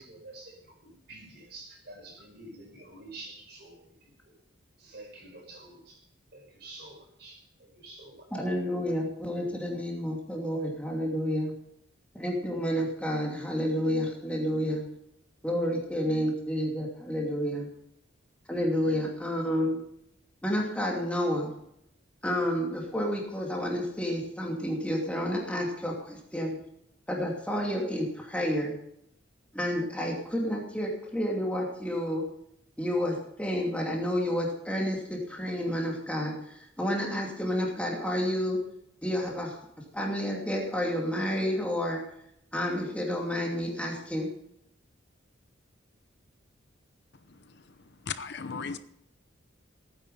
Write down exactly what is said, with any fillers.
let's say, your obedience that is bringing the innovation to so many people. Thank you, Doctor Ruth. Thank you so much. Thank you so much. Hallelujah. Glory to the name of the Lord. Hallelujah. Thank you, man of God. Hallelujah. Hallelujah. Glory to your name, Jesus. Hallelujah. Hallelujah. Um, man of God, Noah. Um, before we close, I want to say something to you, sir. I want to ask you a question because I saw you in prayer, and I could not hear clearly what you you were saying, but I know you was earnestly praying, man of God. I want to ask you, man of God, are you, do you have a, a family as yet? Are you married? Or um, if you don't mind me asking. I am raised.